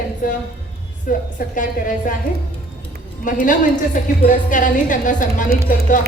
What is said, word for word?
त्यांचा सत्कार करायचा आहे. महिला मंच सखी पुरस्काराने त्यांना सन्मानित करतो.